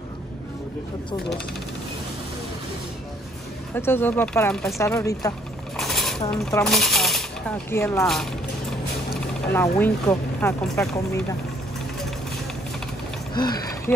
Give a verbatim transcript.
Estos dos. Estos dos va para empezar ahorita. Entramos a, aquí en la, en la Winco a comprar comida.